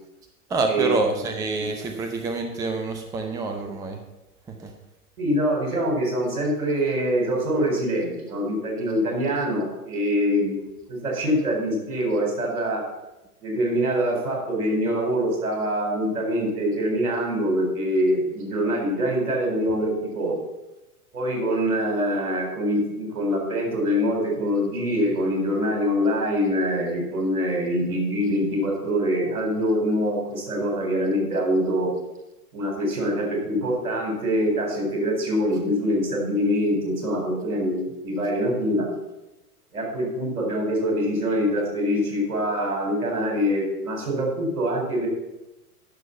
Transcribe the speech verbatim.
Ah, però E sei, sei praticamente uno spagnolo ormai. sì, no, diciamo che sono sempre, sono solo residente, sono cittadino italiano e questa scelta, ti spiego, è stata determinata dal fatto che il mio lavoro stava lentamente terminando perché i giornali già in Italia venivano aperti poco. Poi con, eh, con il- con l'avvento delle nuove tecnologie, con i giornali online, eh, e con eh, il G G ventiquattro ore al giorno, questa cosa chiaramente ha avuto una flessione sempre più importante, cassa integrazioni, chiusure di stabilimenti, insomma problemi di varia natura. E a quel punto abbiamo preso la decisione di trasferirci qua alle Canarie, ma soprattutto anche per